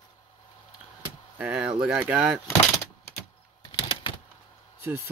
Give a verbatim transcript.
And look, I got just